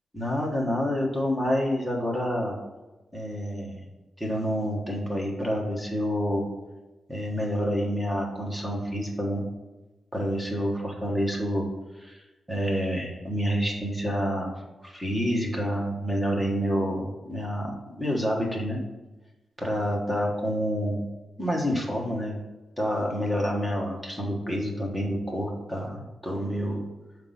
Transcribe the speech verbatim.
Nada, nada, eu tô mais agora é, tirando um tempo aí para ver se eu é, melhoro aí minha condição física, né? Para ver se eu fortaleço é, a minha resistência física, melhoro aí meu, minha, meus hábitos, né? Para estar com mais em forma, né? Tá, melhorar minha questão do peso também do corpo, tá? Tô meio